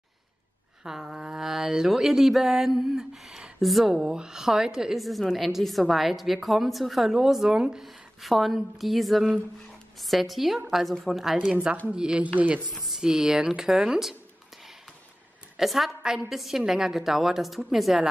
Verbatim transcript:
Hallo ihr Lieben! So, heute ist es nun endlich soweit. Wir kommen zur Verlosung von diesem Set hier, also von all den Sachen, die ihr hier jetzt sehen könnt. Es hat ein bisschen länger gedauert, das tut mir sehr leid.